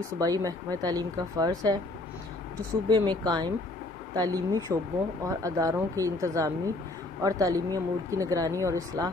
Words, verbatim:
सूबाई महकमा तालीम का फ़र्ज़ है जो सूबे में कायम तालीमी शोबों और अदारों की इंतज़ामी और तालीमी अमूर की निगरानी और इस्लाह